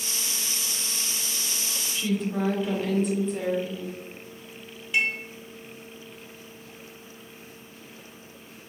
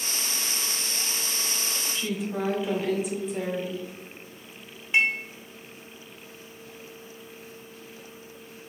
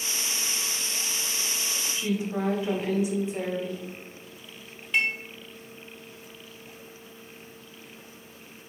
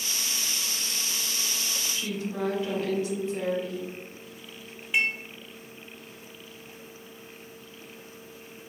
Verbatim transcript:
She thrived on insincerity.